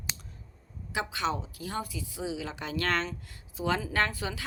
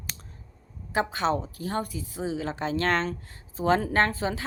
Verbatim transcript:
กับเขาที่เฮาสิซื้อแล้วก็ย่างสวนนางสวน